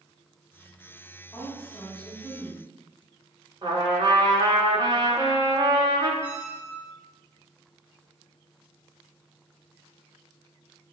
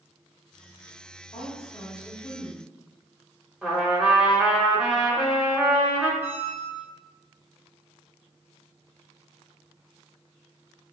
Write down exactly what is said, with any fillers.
All stars are free.